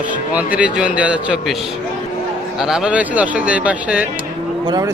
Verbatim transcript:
উনত্রিশ জুন দুই হাজার চব্বিশ। আর আমরা রয়েছি দর্শক যে এই পাশে মোটামুটি